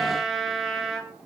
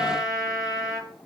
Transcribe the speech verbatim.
(no speech)